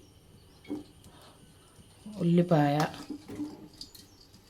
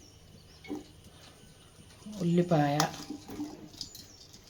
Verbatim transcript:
ఉల్లిపాయ,